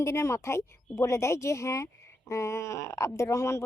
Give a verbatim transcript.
দিনের মাথায় বলে দেয় যে হ্যাঁ আব্দুর রহমান